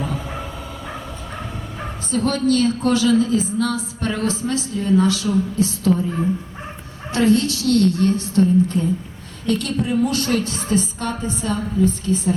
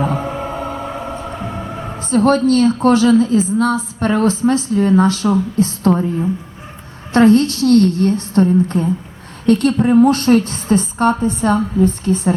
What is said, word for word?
Сьогодні кожен із нас переосмислює нашу історію, трагічні її сторінки, які примушують стискатися людські серця.